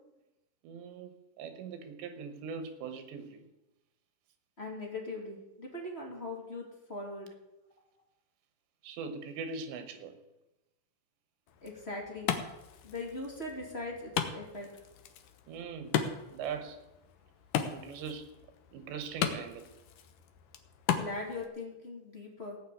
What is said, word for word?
Mm, I think the cricket influence positively. And negatively, depending on how youth follow it. So the cricket is natural. Exactly. The user decides its effect. Mm, that's interesting interesting angle. Glad you're thinking deeper.